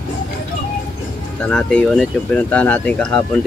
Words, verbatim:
Punta natin yung unit yung pinuntahan natin kahapon.